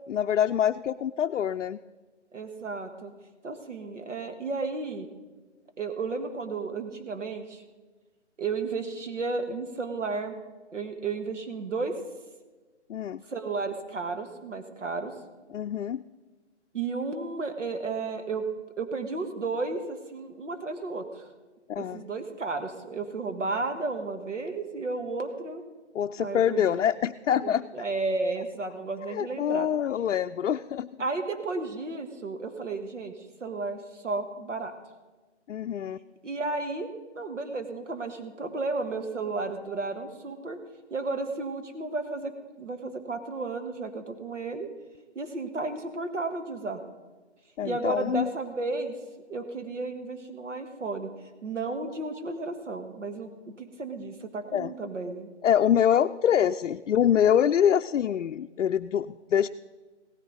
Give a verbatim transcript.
Na verdade, mais do que o computador, né? Exato. Então, assim, é, e aí, eu, eu lembro quando, antigamente, eu investia em celular, eu, eu investi em dois Hum, celulares caros, mais caros, uhum. e um, é, é, eu, eu perdi os dois, assim, um atrás do outro. Esses Ah, dois caros. Eu fui roubada uma vez e o outro. o outro você Aí eu perdeu, perdi. né? É, exato, não gosto nem de lembrar. Ah, eu lembro. Aí depois disso, eu falei, gente, celular só barato. Uhum, E aí, não, beleza, nunca mais tive problema, meus celulares duraram super. E agora esse último vai fazer, vai fazer quatro anos já que eu tô com ele. E assim, tá insuportável de usar. é, E agora, então, dessa vez, eu queria investir no iPhone. Não de última geração, mas o, o que que você me disse? Você tá com um é. também, né? É, o meu é o treze. E o meu, ele, assim, ele, du- desde